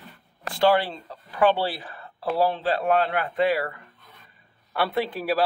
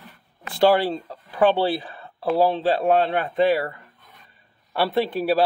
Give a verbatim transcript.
starting probably along that line right there, I'm thinking about